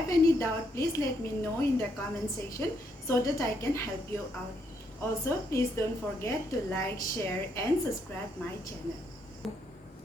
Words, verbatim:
If you have any doubt, please let me know in the comment section so that I can help you out. Also, please don't forget to like, share and subscribe my channel.